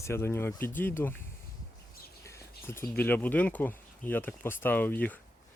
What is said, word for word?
Я до нього підійду. Це тут біля будинку. Я так поставив їх